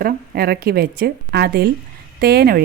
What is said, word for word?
ഇറക്കി വെച്ച് അതിൽ തേൻ